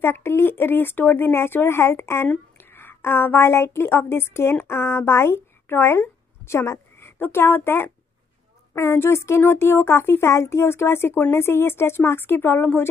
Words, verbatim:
effectively restore the natural health and vitality of the skin by royal चमक। तो क्या होता है, जो स्किन होती है वो काफ़ी फैलती है, उसके बाद सिकुड़ने से ये स्ट्रेच मार्क्स की प्रॉब्लम हो